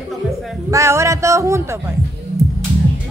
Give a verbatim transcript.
Va, ahora todos juntos, pues.